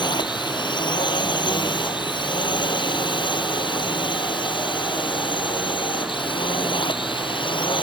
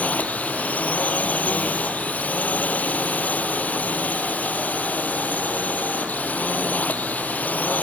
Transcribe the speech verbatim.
(no speech)